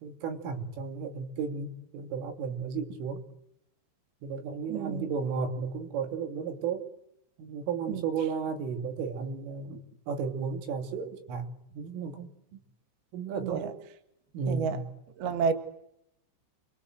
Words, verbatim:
cái căng thẳng trong hệ thần kinh, cái đầu óc mình nó dịu xuống. Thì bạn cũng nghĩ là ăn cái đồ ngọt nó cũng có tác dụng rất là tốt. Nếu không ăn sô cô la thì có thể ăn, có thể uống trà sữa chẳng hạn, cũng cũng rất là tốt. Dạ. Ừ. Dạ, dạ. Lần này